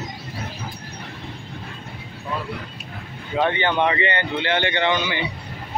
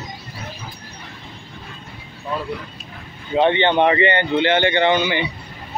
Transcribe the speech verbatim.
गाजी हम आ गए हैं झूले वाले ग्राउंड में।